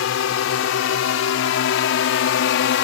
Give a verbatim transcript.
(no speech)